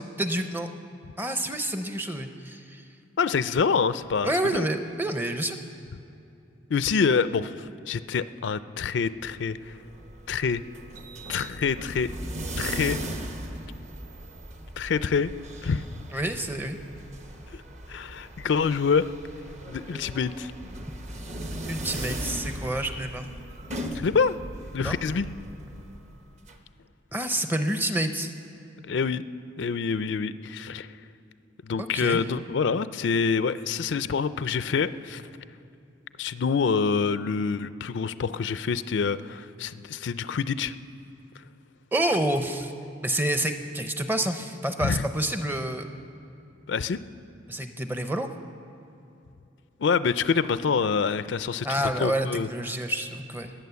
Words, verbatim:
Peut-être du... Non. Ah, si, ouais, ça me dit quelque chose, oui. Ah, mais ça existe vraiment, hein, c'est pas... Ouais, ouais, non, mais, mais, non, mais bien sûr. Et aussi, euh, bon, j'étais un très, très, très, très, très, très, très, très... Oui, c'est... Oui. Grand joueur de Ultimate. Ultimate, c'est quoi? Je connais pas. Tu connais pas? Le frisbee. Ah, ça s'appelle l'Ultimate. Eh oui, eh oui, eh oui, eh oui. Donc, okay. euh, donc voilà, c'est ouais, ça c'est le sport un peu que j'ai fait. Sinon, euh, le, le plus gros sport que j'ai fait, c'était euh, c'était du Quidditch. Oh! Mais c'est, ça n'existe pas ça. C'est pas, pas possible. Bah si. C'est avec des balais volants. Ouais, mais tu connais maintenant euh, avec la science et tout. Ah, bah ouais, la technologie, ouais.